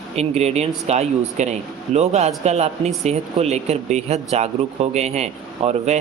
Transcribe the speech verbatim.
Ingredients का use करें। लोग आजकल अपनी सेहत को लेकर बेहद जागरूक हो गए हैं और वे